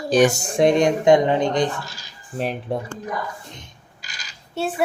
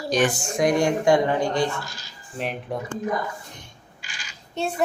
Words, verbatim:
Es sería tal no digáis mentlo.